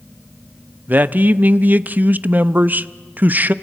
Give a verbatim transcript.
That evening, the accused members to show